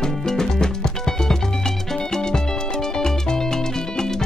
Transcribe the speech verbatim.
(no speech)